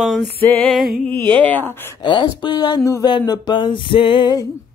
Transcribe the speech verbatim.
Pensée, yeah, esprit à nouvelle pensée.